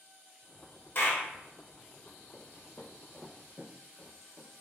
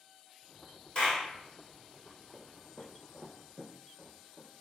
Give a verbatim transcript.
(no speech)